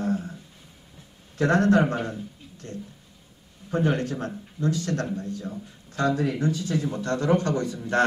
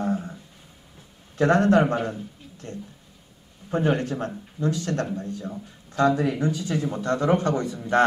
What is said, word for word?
아, 깨닫는다는 말은 이제 번역을 했지만 눈치챈다는 말이죠. 사람들이 눈치채지 못하도록 하고 있습니다.